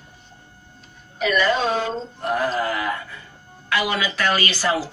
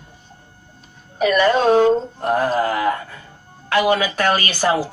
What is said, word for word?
Hello. Uh, I want to tell you something.